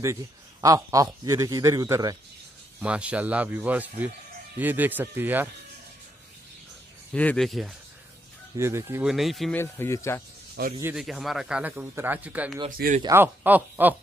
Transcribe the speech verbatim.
देखिए आओ आओ, ये देखिए इधर ही उतर रहा है। माशाल्लाह व्यूअर्स, ये देख सकते हैं यार, ये देखिए यार, ये देखिए वो नई फीमेल, ये चार, और ये देखिए हमारा काला कबूतर आ चुका है व्यूअर्स। ये देखिए आओ आओ आओ